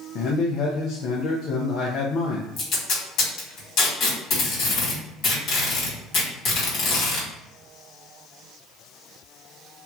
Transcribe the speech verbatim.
Andy had his standards and I had mine.